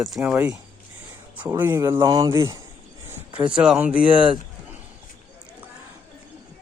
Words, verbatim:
ਦਿੱਤੀਆਂ ਬਾਈ, ਥੋੜ੍ਹੀ ਜਿਹੀ ਲਾਉਣ ਦੀ ਖੇਚਲਾ ਹੁੰਦੀ ਹੈ।